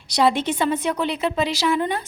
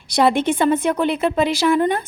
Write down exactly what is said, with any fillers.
शादी की समस्या को लेकर परेशान हो ना,